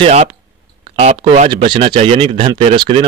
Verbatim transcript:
आप आपको आज बचना चाहिए, यानी कि धनतेरस के दिन